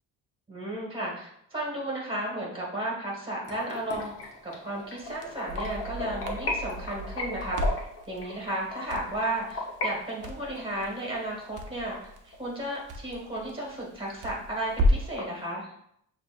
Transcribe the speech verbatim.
อืมค่ะฟังดูนะคะเหมือนกับว่าทักษะด้านอารมณ์กับความคิดสร้างสรรค์เนี่ยก็ยังยิ่งสำคัญขึ้นนะคะอย่างนี้นะคะถ้าหากว่าอยากเป็นผู้บริหารในอนาคตเนี่ยควรจะทีมควรที่จะฝึกทักษะอะไรเป็นพิเศษนะคะ